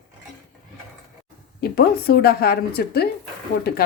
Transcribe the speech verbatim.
இப்போ சூடாக ஆரம்பிச்சுட்டு போட்டுக்கலாம்.